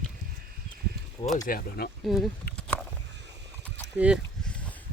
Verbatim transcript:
โอ้แซ่บเลยเนาะอืมคือ